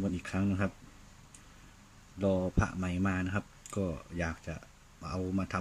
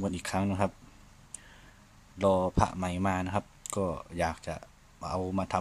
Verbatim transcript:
วันอีกครั้งนะครับรอพระใหม่มานะครับก็อยากจะเอามาทำ